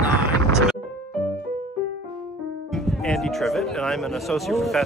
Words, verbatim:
Andy Trivett, and I'm an associate professor